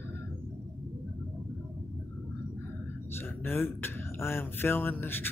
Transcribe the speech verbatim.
So note, I am filming this